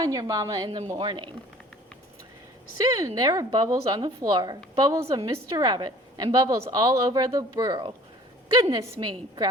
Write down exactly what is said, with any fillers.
on your mama in the morning. Soon there were bubbles on the floor, bubbles of Mister Rabbit, and bubbles all over the burrow. Goodness me, growled